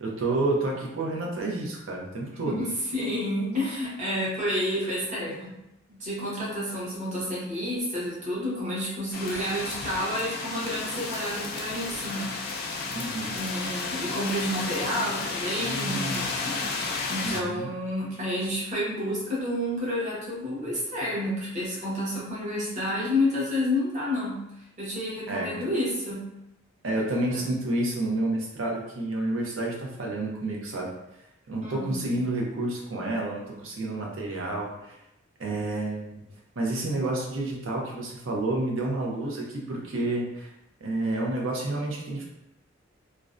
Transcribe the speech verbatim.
Eu tô, tô aqui correndo atrás disso, cara, o tempo todo. Sim, é, foi, foi sério. De contratação dos motosserristas e tudo, como a gente conseguiu ganhar o edital, aí ficou uma grana separada pra isso, né? Uhum. E, e compra de material também. Então, aí a gente foi em busca de um projeto externo, porque se contar só com a universidade, muitas vezes não dá, não. Eu te É, recomendo isso. é, eu também sinto isso no meu mestrado, que a universidade está falhando comigo, sabe? Eu não estou Hum. conseguindo recurso com ela, não estou conseguindo material. É, mas esse negócio de edital que você falou me deu uma luz aqui, porque é, é um negócio realmente que tem